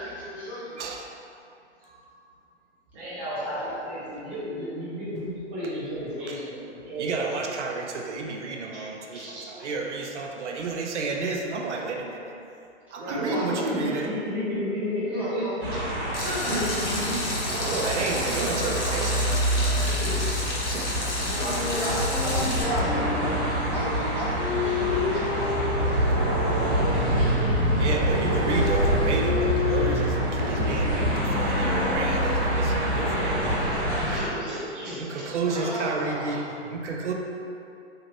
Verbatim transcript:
É, o fato de ter, você viu? Ele viu muito por editores mesmo. You gotta watch Kyrie too, he be reading them all too sometimes. He'll read something like, you know, they saying this, and I'm like, wait a minute. I'm not reading what you reading. That ain't good interpretation. Yeah, but you can read those verbatim, but the words is being like different. Conclusions, Kyrie, you conclude.